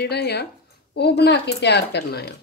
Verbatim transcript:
ਜਿਹੜਾ ਆ ਉਹ ਬਣਾ ਕੇ ਤਿਆਰ ਕਰਨਾ ਆ।